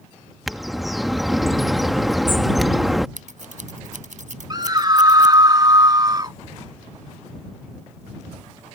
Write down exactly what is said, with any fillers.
(no speech)